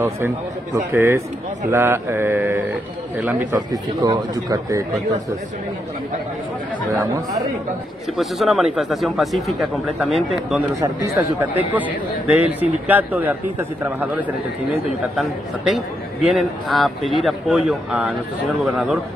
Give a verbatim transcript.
en lo que es la, eh, el ámbito artístico yucateco. Entonces, veamos. Sí, pues es una manifestación pacífica completamente, donde los artistas yucatecos del Sindicato de Artistas y Trabajadores del Entretenimiento Yucatán, SATEI, vienen a pedir apoyo a nuestro señor gobernador